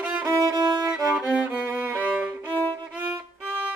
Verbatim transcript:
(no speech)